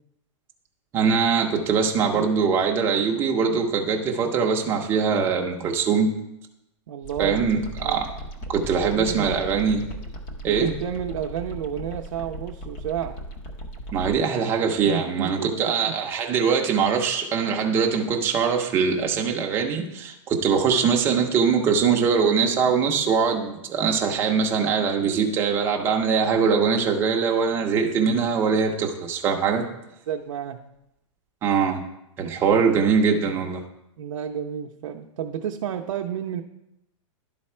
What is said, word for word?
انا كنت بسمع برضو عايدة الايوبي، وبرضو كانت جات لي فتره بسمع فيها ام كلثوم. الله. فاهم آه، كنت بحب اسمع الاغاني. كنت ايه؟ بتعمل اغاني الاغنيه ساعه ونص وساعه. ما هي دي احلى حاجه فيها. ما انا كنت أنا لحد دلوقتي ما اعرفش، انا لحد دلوقتي ما كنتش اعرف الاسامي الاغاني. كنت بخش مثلا اكتب ام كلثوم واشغل الاغنيه ساعه ونص، واقعد انا سرحان مثلا قاعد على البي سي بتاعي بلعب بعمل اي حاجه، والاغنيه شغاله ولا انا زهقت منها ولا هي بتخلص. فاهم حاجه؟ ازيك معاه. اه. الحوار جميل جدا والله. لا جميل فعلا. طب بتسمع طيب مين من